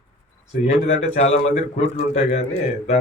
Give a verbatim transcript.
so ఏంటిదంటే చాలా మంది కోట్లు ఉంటాయి కానీ